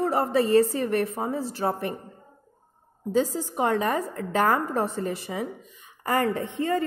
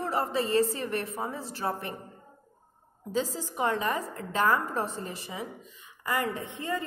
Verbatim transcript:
of the A C waveform is dropping. This is called as damped oscillation, and here